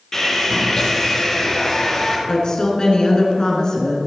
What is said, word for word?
Like so many other promises,